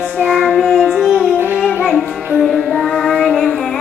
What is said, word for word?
श्याम जीवन कुर्बान है।